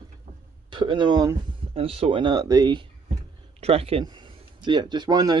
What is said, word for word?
putting them on and sorting out the tracking. So yeah, just wind those